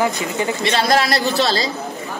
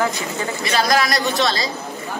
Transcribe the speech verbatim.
మీరు అందరూ అన్నీ కూర్చోవాలి.